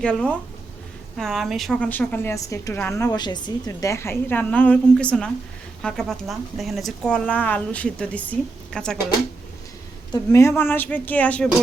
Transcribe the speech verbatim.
গেল আমি সকাল সকালে আজকে একটু রান্না বসাইছি, তো দেখাই। রান্না ওরকম কিছু না, হালকা পাতলা। দেখেন যে কলা আলু সিদ্ধ দিছি, কাঁচা কলা। তো মেহমান আসবে, কে আসবে